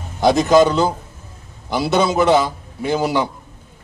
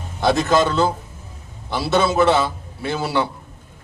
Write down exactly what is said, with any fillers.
అధికారులు అందరం కూడా మేమున్నాం.